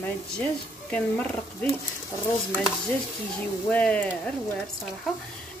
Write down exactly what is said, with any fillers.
مع الدجاج كنمرق به الروز مع الدجاج كيجي واعر واعر صراحه.